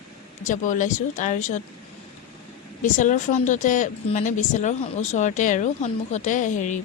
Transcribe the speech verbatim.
যাব ওলাইছোঁ। তাৰপিছত বিশালৰ ফ্ৰণ্টতে মানে বিশালৰ ওচৰতে আৰু সন্মুখতে হেৰি